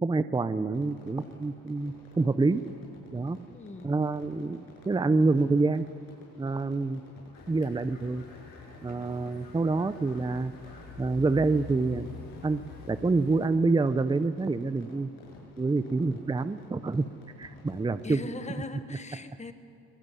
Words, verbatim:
không an toàn mà nó, nó không, không, không hợp lý đó. À, thế là anh ngừng một thời gian, à, đi làm lại bình thường. À, sau đó thì là à, gần đây thì anh lại có niềm vui. Anh bây giờ gần đây mới phát hiện ra niềm vui bởi vì kiếm được một đám bạn làm chung.